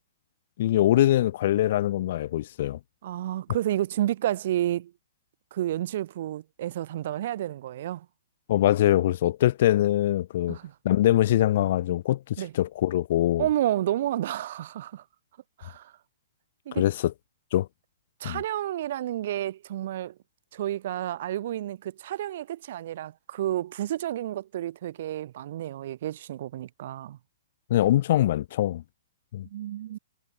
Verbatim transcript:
이게 올해는 관례라는 것만 알고 있어요. 아, 그래서 이거 준비까지 그 연출부에서 담당을 해야 되는 거예요? 어, 맞아요. 그래서 어떨 때는 그 남대문 시장 가가지고 꽃도 네. 직접 고르고 어머, 너무하다. 이게 그랬었죠. 음. 촬영이라는 게 정말 저희가 알고 있는 그 촬영이 끝이 아니라 그 부수적인 것들이 되게 많네요. 얘기해 주신 거 보니까. 그냥 엄청 많죠. 음. 음.